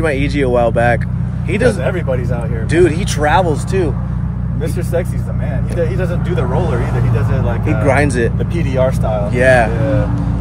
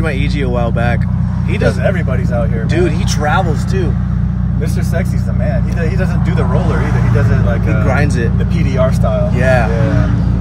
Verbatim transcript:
My E G a while back. He does. Everybody's out here, dude. Man. He travels too. Mister Sexy's the man. He does, he doesn't do the roller either. He does it like he uh, grinds it, the P D R style. Yeah. yeah.